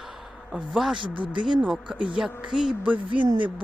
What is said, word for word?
Ваш будинок, який би він не був,